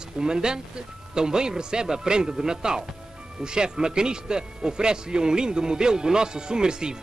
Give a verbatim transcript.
O comandante também recebe a prenda de Natal. O chefe maquinista oferece-lhe um lindo modelo do nosso submersível.